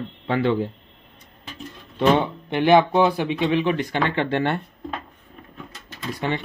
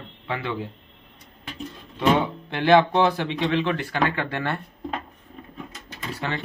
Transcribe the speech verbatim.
बंद हो गया। तो पहले आपको सभी केबल को डिस्कनेक्ट कर देना है। डिस्कनेक्ट